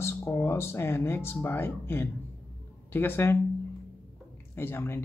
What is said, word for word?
cos nx by n ঠিক আছে এই যে আমরা